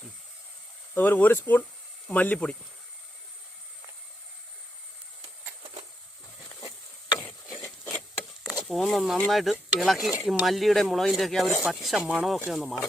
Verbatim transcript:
അതുപോലെ ഒരു സ്പൂൺ മല്ലിപ്പൊടി, ഒന്ന് നന്നായിട്ട് ഇളക്കി ഈ മല്ലിയുടെ മുളകിൻ്റെ ഒക്കെ ആ ഒരു പച്ച മണമൊക്കെ ഒന്ന് മാറും.